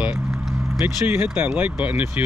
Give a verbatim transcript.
But make sure you hit that like button if you